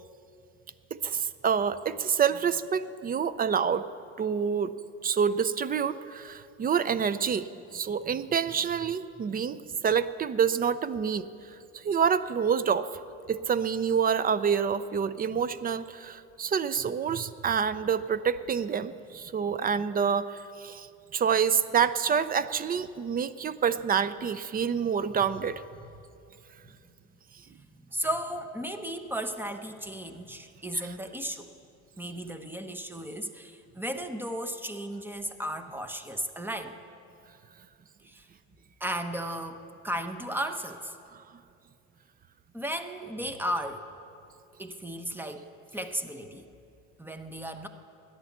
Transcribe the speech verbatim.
It's uh, it's a self-respect you allowed to so distribute your energy. So intentionally being selective does not mean so you are a closed off. It's a mean you are aware of your emotional so resource and uh, protecting them. So and the choice that choice actually make your personality feel more grounded. So maybe personality change isn't the issue. Maybe the real issue is whether those changes are cautious aligned and uh, kind to ourselves. When they are, it feels like flexibility. When they are not,